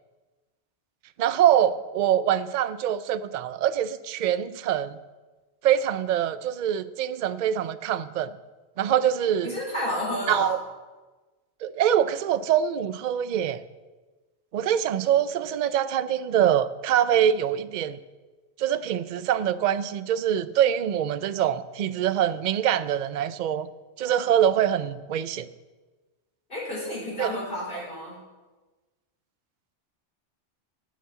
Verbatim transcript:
然后我晚上就睡不着了，而且是全程非常的就是精神非常的亢奋，然后就你是是太晚喝了。脑，哎，我可是我中午喝耶，我在想说是不是那家餐厅的咖啡有一点就是品质上的关系，就是对于我们这种体质很敏感的人来说，就是喝了会很危险。哎，可是你平常喝对，咖啡吗？